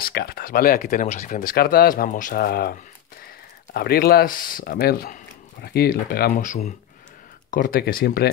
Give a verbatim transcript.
cartas, ¿vale? Aquí tenemos las diferentes cartas, vamos a abrirlas, a ver, por aquí le pegamos un corte que siempre